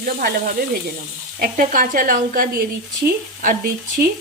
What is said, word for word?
এগুলো ভালোভাবে ভেজে নেব। একটা কাঁচা লঙ্কা দিয়ে দিচ্ছি আর দিচ্ছি